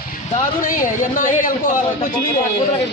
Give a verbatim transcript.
दारू नहीं है ये, ना ही अल्कोहल, कुछ भी नहीं है।